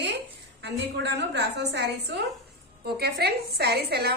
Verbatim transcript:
అన్ని కూడాను brasso saris. Okay friends, saris ఎలా